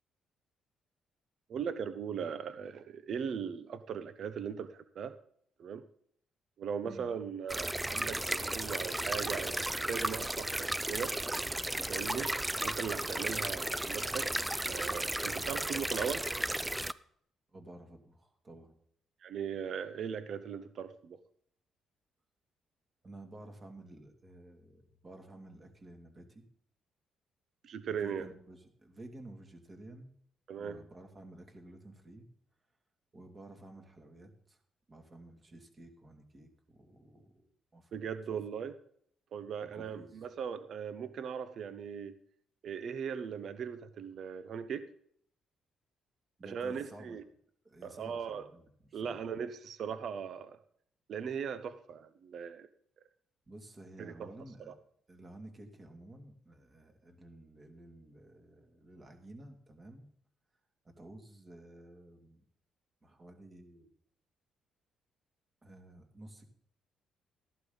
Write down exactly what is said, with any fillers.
بقول لك يا رجولة، آه، ايه ال- اكتر الاكلات اللي انت بتحبها؟ تمام. ولو مثلا آه، عندك برنامج او حاجة او تحتاج مطبخ او كده، فاهمني؟ انت اللي هتعملها بنفسك. آه، انت بتعرف تطبخ الاول؟ اه، بعرف اطبخ طبعا. يعني آه، ايه الاكلات اللي انت بتعرف تطبخها؟ انا بعرف اعمل آه، بعرف اعمل اكل نباتي. فيجن فيجيتيريان. وفيج... فيجن وفيجيتيريان. تمام. وبعرف اعمل اكل جلوتين فري. وبعرف اعمل حلويات. بعرف اعمل تشيز كيك وهاني كيك ومافن بجد صوص والله؟ طيب بقى انا وكوكيز. مثلا آه، ممكن اعرف يعني ايه هي المقادير بتاعت ال- الهوني كيك؟ عشان لا، انا دي صعبة. نفسي. هي سهلة، خلي اه. بالك مش لا انا صعبة. نفسي الصراحه، لان هي تحفه. بص، هي دي تحفه اولا الصراحه. الهاني كيك هي عموما آه، لل... لل... للعجينة، تمام. هتعوز آه، حوالي آه، نص